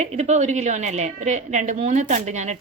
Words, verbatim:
ഇതിപ്പോൾ ഒരു കിലോനല്ലേ, ഒരു രണ്ട് മൂന്ന് തണ്ട് ഞാൻ